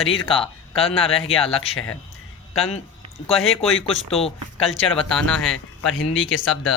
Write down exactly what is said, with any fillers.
शरीर का करना रह गया लक्ष्य है। कन कहे कोई कुछ तो कल्चर बताना है, पर हिंदी के शब्द